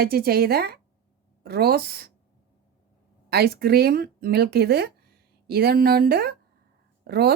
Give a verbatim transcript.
வச்சு செய்த rose ice cream milk இது இதொன்று ரோஸ்